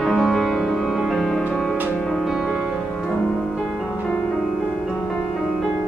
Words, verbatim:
(no speech)